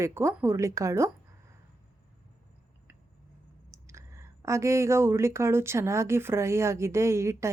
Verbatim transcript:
ಬೇಕು ಹುರುಳಿಕಾಳು. ಹಾಗೆ ಈಗ ಹುರುಳಿಕಾಳು ಚೆನ್ನಾಗಿ ಫ್ರೈ ಆಗಿದೆ. ಈ ಟೈಮ್